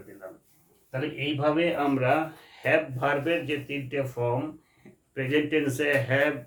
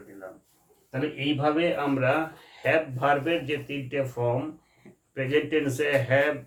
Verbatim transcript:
দিলাম। তাহলে এইভাবে আমরা হ্যাভ ভার্বের যে তিনটে ফর্ম, প্রেজেন্ট টেন্সে হ্যাভ